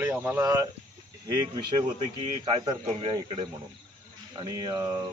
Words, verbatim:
आम्हाला हे एक विषय होते की काय तर करूया इकडे म्हणून आणि